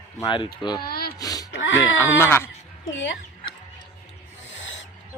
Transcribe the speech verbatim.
মারি তো দে এখন মাখা